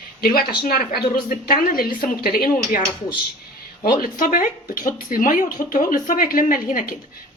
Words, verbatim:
دلوقتي عشان نعرف اعداد الرز بتاعنا اللي لسه مبتدئين وما بيعرفوش، عقله صبعك بتحطي الميه وتحطي عقله صبعك لما هنا كده